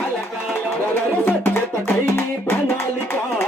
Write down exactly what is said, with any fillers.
కలకాలం సత్యత కై ప్రణాళిక